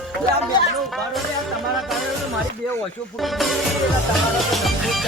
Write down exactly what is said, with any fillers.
તમારા કારણે મારી બે વર્ષો પૂરી તમારા